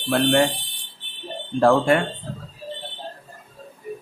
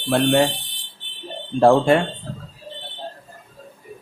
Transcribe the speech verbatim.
मन में डाउट है